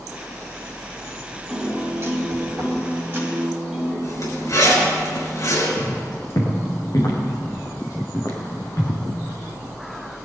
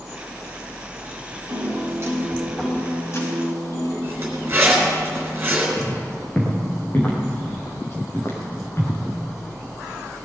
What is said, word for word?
(no speech)